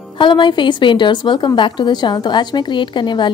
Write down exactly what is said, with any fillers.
Hello my face painters, welcome back to the channel. तो आज मैं क्रिएट करने वाली